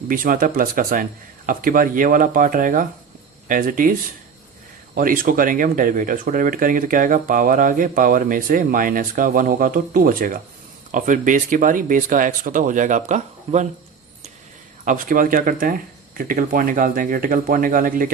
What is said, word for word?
बीच में आता है प्लस का साइन। अब की बार ये वाला पार्ट रहेगा एज इट इज, और इसको करेंगे हम डेरिवेट। इसको डेरिवेट करेंगे तो क्या आएगा, पावर आगे, पावर में से माइनस का वन होगा तो टू बचेगा, और फिर बेस की बारी, बेस का एक्स का तो हो जाएगा आपका वन। अब उसके बाद क्या करते हैं, क्रिटिकल पॉइंट निकालते हैं। क्रिटिकल पॉइंट निकालने के लिए